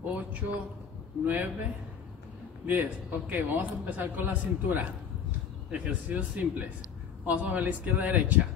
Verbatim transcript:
ocho, nueve, diez. Ok, vamos a empezar con la cintura. Ejercicios simples. Vamos a mover la izquierda a derecha.